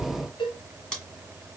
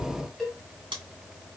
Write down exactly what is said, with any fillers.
(no speech)